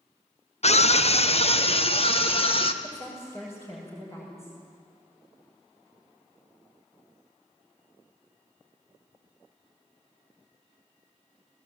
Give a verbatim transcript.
Accepts first turn to the cards.